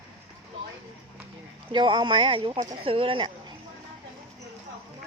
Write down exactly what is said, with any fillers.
โยเอาไหมอ่ะยุเขาจะซื้อแล้วเนี่ย